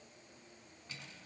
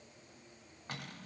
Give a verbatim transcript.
(no speech)